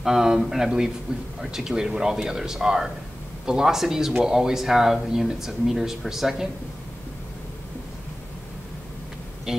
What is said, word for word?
um, and I believe we've articulated what all the others are. Velocities will always have units of meters per second.